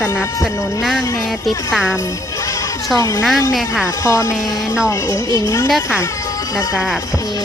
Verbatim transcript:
สนับสนุนนางแน่ติดตามช่องนางแน่ค่ะพ่อแม่น้องอุ๋งอิงเด้อค่ะแล้วก็เพจ